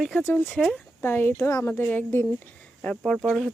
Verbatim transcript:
পরীক্ষা চলছে, তাই তো আমাদের একদিন পর পর